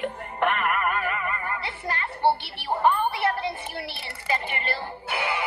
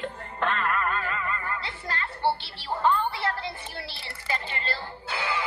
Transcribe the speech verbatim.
This mask will give you all the evidence you need, Inspector Lou.